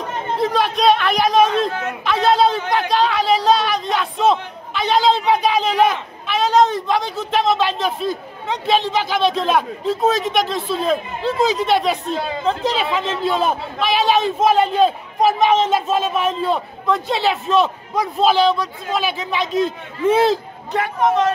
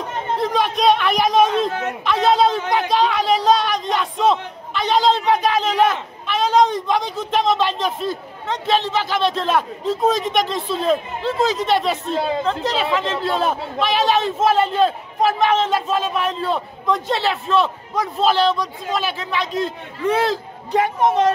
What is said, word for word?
bloqué Ayalewi, Ayalewi pas qu'à aller là aviation, Ayalewi pas qu'à aller là, Ayalewi va m'écouter mon bain de filles, même bien il va qu'à mettre là, il couille qui t'a souillé, il couille qui t'a vessi, même téléphone est mieux là, Ayalewi voit les lieux, faut le marrer là, faut le marrer lieu, bon Dieu les fios, bon voler, bon petit voler que Magui, lui, gagne